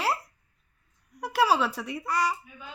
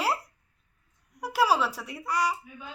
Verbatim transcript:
কেমন করছো দেখি তো?